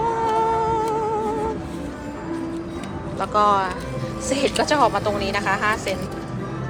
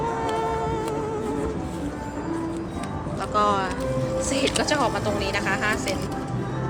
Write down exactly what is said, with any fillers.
แล้วก็เศษก็จะออกมาตรงนี้นะคะห้าเซน